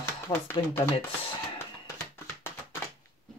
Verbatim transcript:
was bringt damit?